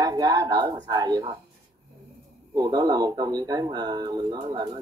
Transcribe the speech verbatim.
gá đỡ mà xài vậy thôi. Ồ, đó là một trong những cái mà mình nói là nó